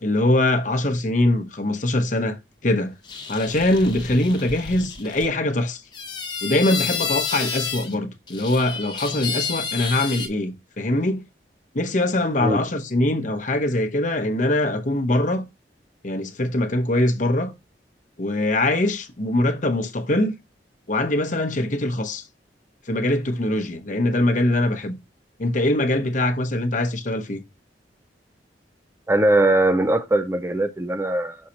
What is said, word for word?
اللي هو عشر سنين خمستاشر سنة كده، علشان بتخليني متجهز لأي حاجة تحصل. ودايما بحب أتوقع الأسوأ برضو، اللي هو لو حصل الأسوأ أنا هعمل إيه، فاهمني؟ نفسي مثلا بعد مم. عشر سنين أو حاجة زي كده إن أنا أكون بره، يعني سافرت مكان كويس بره وعايش بمرتب مستقل، وعندي مثلا شركتي الخاصة في مجال التكنولوجيا، لأن ده المجال اللي أنا بحبه. أنت إيه المجال بتاعك مثلا اللي أنت عايز تشتغل فيه؟ انا من اكتر المجالات اللي انا